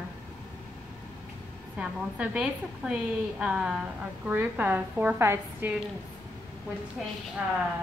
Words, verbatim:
sample. And so basically, uh, a group of four or five students would take uh,